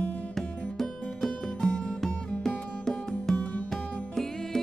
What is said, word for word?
(no speech)